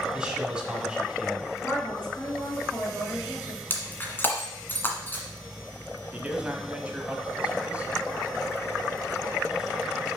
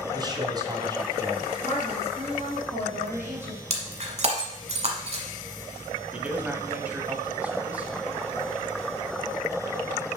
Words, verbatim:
This shows how much I care. You do not get your help to this place.